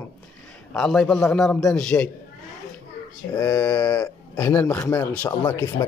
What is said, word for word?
الله يبلغنا رمضان الجاي. أه هنا المخمار ان شاء الله كيف ما